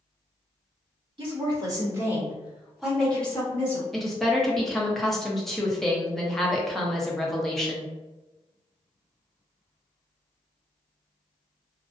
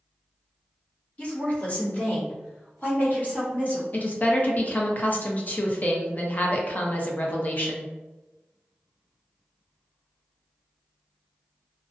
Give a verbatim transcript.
He's worthless and vain. Why make yourself It miserable? is better to become accustomed to a thing than have it come as a revelation.